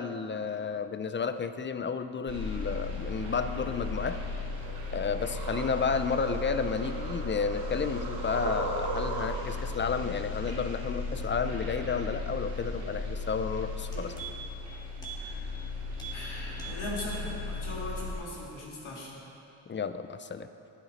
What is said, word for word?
ال- بالنسبة لك هيبتدي من أول دور ال... من بعد دور المجموعات. آه، بس خلينا بقى المرة اللي جاية لما نيجي ن- نتكلم نشوف بقى هل هنحجز كأس العالم، يعني هنقدر إن احنا نروح كأس العالم اللي جاي ده ولا لأ، ولو كده نبقى نحجز سوا ونروح السفارة سوا. لا مش عارف ان شاء الله نشوف مصر في ألفين وستاشر. يلا مع السلامة.